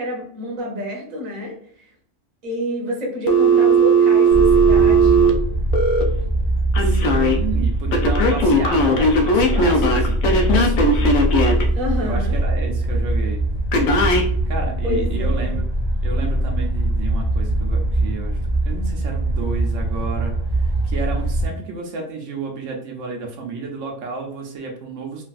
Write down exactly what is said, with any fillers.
Era mundo aberto, né? E você podia comprar os locais da cidade. I'm sorry, but the person you called has a voice mailbox that has not been set up yet. Uhum. Eu acho que era esse que eu joguei. Goodbye. Cara, e, e eu lembro, eu lembro também de, de uma coisa que eu, que eu, eu não sei se eram dois agora, que era sempre que você atingiu o objetivo ali da família, do local, você ia para um novo